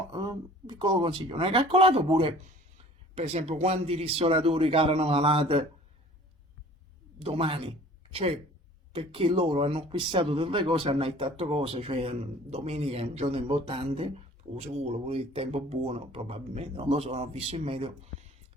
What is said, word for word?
un piccolo consiglio, non hai calcolato pure, per esempio, quanti ristoratori carano malate domani? Cioè, perché loro hanno acquistato delle cose, hanno aiutato cose, cioè domenica è un giorno importante, solo pure il tempo buono, probabilmente, non lo so, non ho visto in meteo,